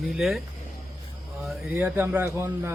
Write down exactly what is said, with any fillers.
মিলে এরিয়াতে আমরা এখন